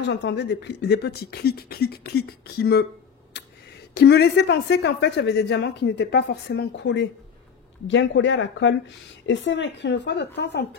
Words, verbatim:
J'entendais des, des petits clics, clics, clics qui me, qui me laissaient penser qu'en fait, j'avais des diamants qui n'étaient pas forcément collés, bien collés à la colle. Et c'est vrai qu'une fois de temps en temps,